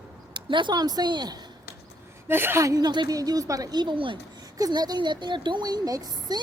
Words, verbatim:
That's what I'm saying. That's how you know they're being used by the evil one. Because nothing that they're doing makes sense.